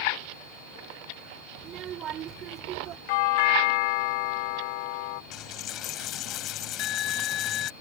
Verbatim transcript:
No one because people...